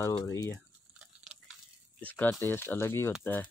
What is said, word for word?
हो रही है, इसका टेस्ट अलग ही होता है।